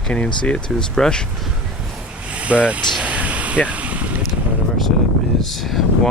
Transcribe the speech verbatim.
Can't even see it through this brush. But yeah, part of our setup is